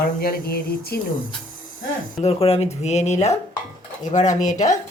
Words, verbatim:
গরম জলে দিয়ে দিচ্ছি নুন। হ্যাঁ, সুন্দর করে আমি ধুয়ে নিলাম। এবার আমি এটা